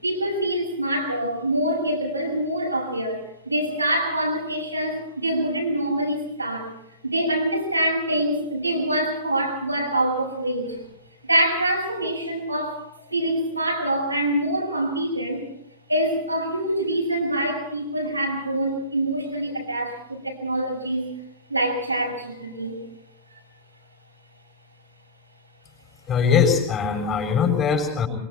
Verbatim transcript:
People feel smarter, more capable, more aware. They start conversations they wouldn't normally start. They understand things they once thought were out of reach. That transformation of feeling smarter and more competent is a huge reason why people have grown emotionally attached to technologies like ChatGPT. Uh, yes, and uh, you know, there's uh,